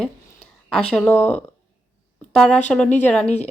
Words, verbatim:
আসলে তারা আসলে নিজেরা নিজে